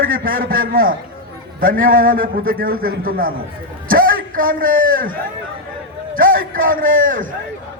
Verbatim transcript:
పేరు పేరున ధన్యవాదాలు కృతజ్ఞతలు తెలుపుతున్నాను. జై కాంగ్రెస్, జై కాంగ్రెస్.